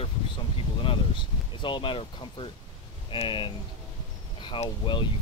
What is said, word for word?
for some people than others. It's all a matter of comfort and how well you